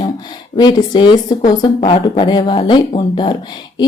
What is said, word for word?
వీటి శ్రేయస్సు కోసం పాటుపడే వాళ్ళై ఉంటారు. ఈ